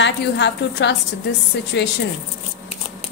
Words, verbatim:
that you have to trust this situation.